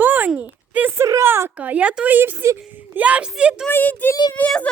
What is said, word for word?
Поні, ти срака, я твої всі, я всі твої телевізори